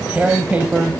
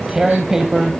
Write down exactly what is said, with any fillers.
carrying paper